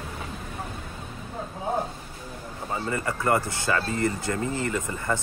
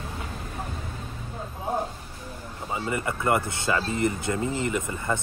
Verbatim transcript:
طبعا من الأكلات الشعبية الجميلة في الحسا